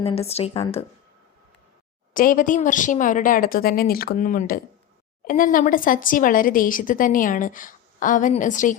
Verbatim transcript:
ുന്നുണ്ട് ശ്രീകാന്ത്. രേവതിയും വർഷയും അവരുടെ അടുത്ത് തന്നെ നിൽക്കുന്നുമുണ്ട്. എന്നാൽ നമ്മുടെ സച്ചി വളരെ ദേഷ്യത്തിൽ തന്നെയാണ്. അവൻ ശ്രീ